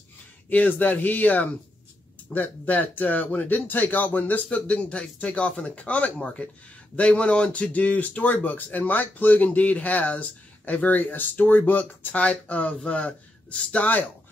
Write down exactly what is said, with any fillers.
is that he, um, that, that uh, when it didn't take off, when this book didn't take, take off in the comic market, they went on to do storybooks. And Mike Ploog indeed has a very a storybook type of uh, style.